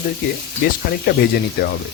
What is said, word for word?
এদেরকে বেশ খানিকটা ভেজে নিতে হবে।